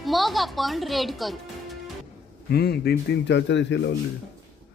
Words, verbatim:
मग आपण रेड करू. हम्म तीन तीन चार चार एसी लावले.